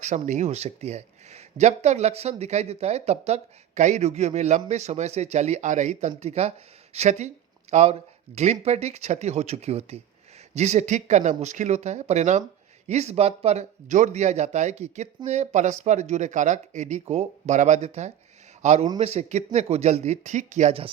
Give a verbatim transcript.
सक्षम नहीं हो सकती है। जब तक लक्षण दिखाई देता है तब तक कई रोगियों में लंबे समय से चली आ रही तंत्रिका क्षति और ग्लिम्फेटिक क्षति हो चुकी होती, जिसे ठीक करना मुश्किल होता है। परिणाम इस बात पर जोर दिया जाता है कि कितने परस्पर जुड़े कारक एडी को बढ़ावा देता है और उनमें से कितने को जल्दी ठीक किया जा सकता है।